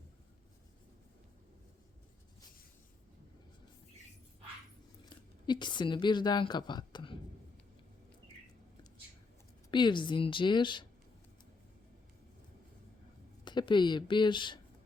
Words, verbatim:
İkisini birden kapattım. Bir zincir, tepeye bir